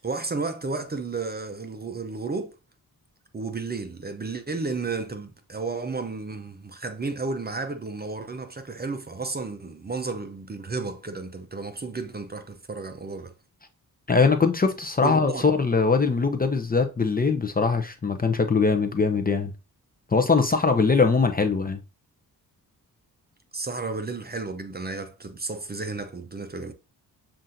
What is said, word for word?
هو احسن وقت وقت ال- الغ- الغروب، وبالليل بالليل لان انت ب- هو هم خادمين قوي المعابد ومنورينها بشكل حلو، فاصلا منظر بيرهبك كده، انت بتبقى مبسوط جدا انت رايح تتفرج على الموضوع ده. يعني انا كنت شفت الصراحه والبحر. صور لوادي الملوك ده بالذات بالليل، بصراحه ش- المكان شكله جامد جامد يعني. هو اصلا الصحراء بالليل عموما حلوه يعني. السهرة بالليل حلوة جدا، هي بتصفي ذهنك والدنيا تبقى